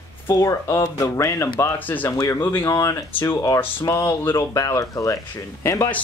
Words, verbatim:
four of the random boxes, and we are moving on to our small little Balor collection. And by